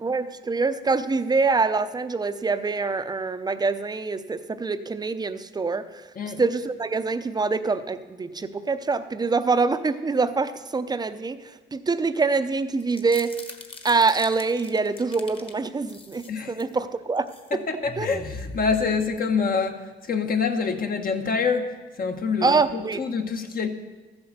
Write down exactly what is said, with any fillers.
Ouais, je suis curieuse. Quand je vivais à Los Angeles, il y avait un, un magasin, ça s'appelait le Canadian Store. Puis c'était Mm. juste un magasin qui vendait comme euh, des chips au ketchup, puis des affaires de même, des affaires qui sont canadiens. Puis tous les Canadiens qui vivaient à L A, ils allaient toujours là pour magasiner. C'est n'importe quoi. Bah, c'est c'est comme, euh, c'est comme au Canada, vous avez Canadian Tire, c'est un peu le Ah, oui. tout de tout ce qui est